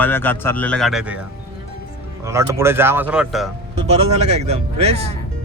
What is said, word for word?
माझ्या गात चाललेल्या गाड्या त्या मला वाटतं पुढे जाम असं वाटतं. बरं झालं का एकदम फ्रेश.